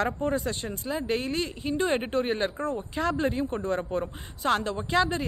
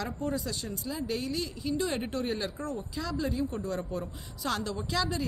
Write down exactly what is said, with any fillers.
வரப்போகிற செஷன்ஸில் டெய்லி ஹிந்து எடிட்டோரியலில் இருக்கிற ஒக்காபுலரியும் கொண்டு வர போகிறோம். ஸோ அந்த ஒக்காபுலரி